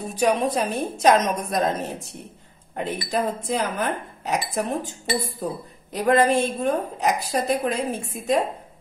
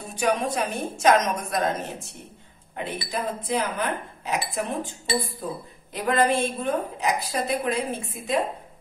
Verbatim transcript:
দু চামচ আমি চার মগজদানা নিয়েছি, আর এইটা হচ্ছে আমার এক চামচ পোস্ত। এবার আমি এইগুলো একসাথে করে মিক্সিতে